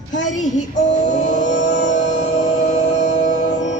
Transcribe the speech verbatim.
हरिः ओम।